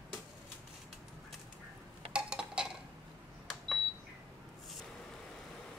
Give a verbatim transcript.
(no speech)